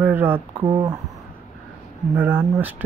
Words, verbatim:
रात को निन्यानवे